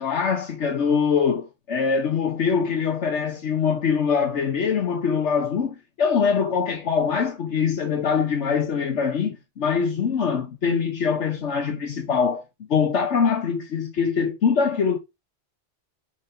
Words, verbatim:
clássica do, é, do Morfeu, que ele oferece uma pílula vermelha, uma pílula azul. Eu não lembro qual que é qual mais, porque isso é detalhe demais também para mim, mas uma permite ao personagem principal voltar para a Matrix e esquecer tudo aquilo